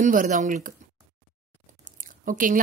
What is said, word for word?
வருது அவங்களுக்கு. ஓகேங்களா?